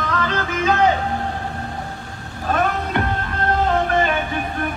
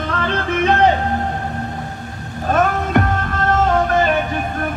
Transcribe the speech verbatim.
(no speech)